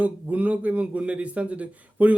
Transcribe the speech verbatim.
গুণক এবং গুণের স্থান যদি